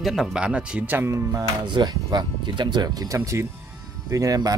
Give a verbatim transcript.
Nhất là bán là chín trăm rưỡi, vâng, chín trăm rưỡi, chín trăm chín. Tuy nhiên em bán